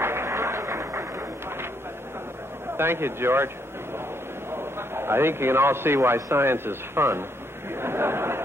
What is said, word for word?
Thank you, George. I think you can all see why science is fun.